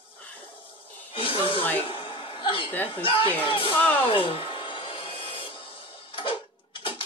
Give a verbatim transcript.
He was like definitely scared. Whoa!